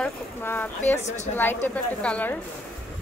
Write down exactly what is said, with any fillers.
Paste light টাইপের একটা colour.